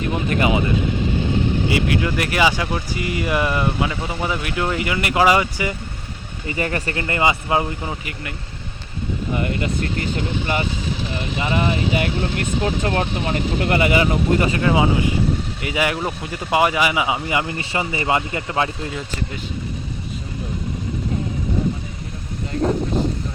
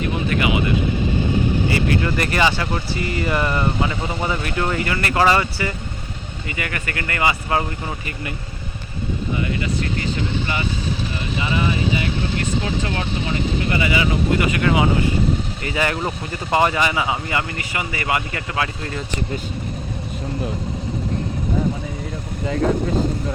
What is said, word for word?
জীবন থেকে আমাদের এই ভিডিও দেখে আশা করছি মানে প্রথম কথা ভিডিও এই জন্যই করা হচ্ছে, এই জায়গায় সেকেন্ড টাইম আসতে পারবো কোনো ঠিক নেই, এটা স্মৃতি হিসেবে। প্লাস যারা এই জায়গাগুলো মিস করছো বর্তমানে ছোটোবেলায়, যারা নব্বই দশকের মানুষ, এই জায়গাগুলো খুঁজে তো পাওয়া যায় না। আমি আমি নিঃসন্দেহে বাঁদিকে একটা বাড়ি তৈরি হচ্ছে বেশ সুন্দর, মানে এইরকম জায়গা বেশ সুন্দর।